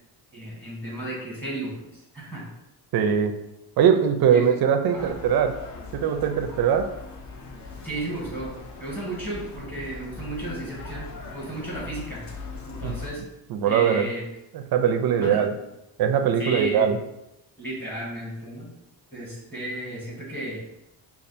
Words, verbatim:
en, en tema de que serio, pues. Sí. Oye, pues Que mencionaste Interestelar. ¿Sí te gusta Interestelar? sí, sí me gustó. Me gusta mucho porque me gusta mucho la ciencia ficción, me gusta mucho la física. Entonces, Brother, eh, es la película ¿mande? ideal. Es la película Sí, ideal. literalmente, ¿no? Este, siento que